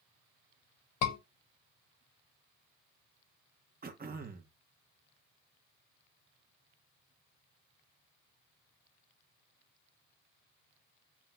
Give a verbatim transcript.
(no speech)